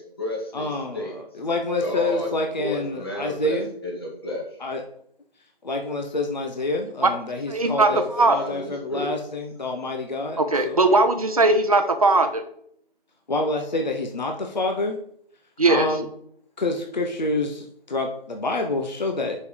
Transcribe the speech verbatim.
Um, like when it says, like in Isaiah, I like when it says in Isaiah Why um, that would you he's say he's called not the the Father Father? everlasting, the Almighty God. Okay, but why would you say he's not the Father? Why would I say that he's not the Father? Yes. Um, because scriptures throughout the Bible show that